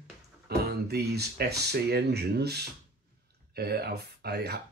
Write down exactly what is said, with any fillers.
and these S C engines, uh, I've, I